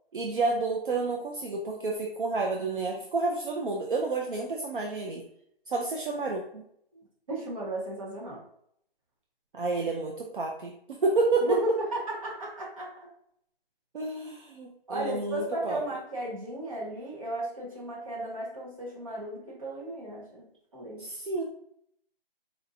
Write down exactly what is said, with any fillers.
E de adulta eu não consigo, porque eu fico com raiva do Inoyaki. Fico com raiva de todo mundo. Eu não gosto de nenhum personagem ali. Só do Sesshomaru. Sesshomaru é sensacional. Ah, ele é muito papi. Olha, se fosse pra ter uma quedinha ali, eu acho que eu tinha uma queda mais pelo Sesshomaru do que pelo Inuyasha. Falei. Sim.